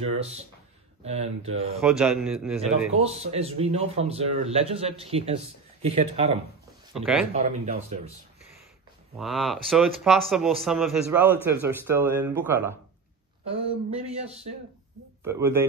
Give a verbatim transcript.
and uh, and of course, as we know from their legends, that he has he had harem. Okay. Harem in downstairs. Wow. So it's possible some of his relatives are still in Bukhara. Uh, maybe yes. Yeah. But would they